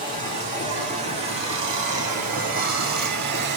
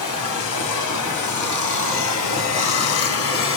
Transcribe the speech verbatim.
(no speech)